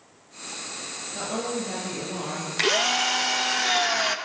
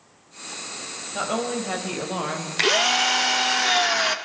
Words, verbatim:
Not only had he alarmed